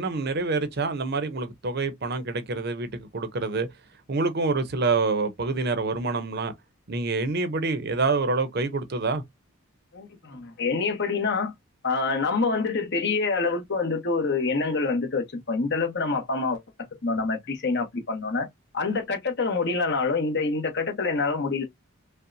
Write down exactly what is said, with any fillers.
எண்ணம் நிறைவேறுச்சா? அந்த மாரி உங்களுக்கு தொகை, பணம் கிடைக்கிறது, வீட்டுக்கு குடுக்கறது, உங்களுக்கும் ஒரு சில பகுதி நேர வருமானம்லாம் நீங்க எண்ணியபடி ஏதாவது ஓரளவு கை குடுத்ததா? கண்டிப்பாங்க. எண்ணியபடின்னா, ஆ நம்ம வந்துட்டு பெரிய அளவுக்கு வந்துட்டு ஒரு எண்ணங்கள் வந்துட்டு வச்சிருப்போம். இந்த அளவுக்கு நம்ம அப்பா, அம்மாவ பார்த்துக்கணும். நம்ம இப்படி செய்யணும், அப்படி பண்ணணும்னு. அந்த கட்டத்துல முடியலனாலும், இந்த இந்த கட்டத்துல என்னால முடியல.